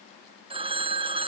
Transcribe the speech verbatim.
(no speech)